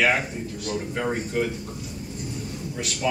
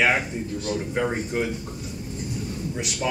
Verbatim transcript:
You wrote a very good response.